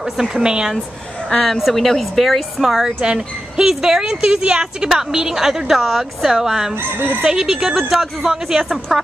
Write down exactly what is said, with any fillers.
with some commands. Um, so we know he's very smart and he's very enthusiastic about meeting other dogs. So um, we would say he'd be good with dogs as long as he has some proper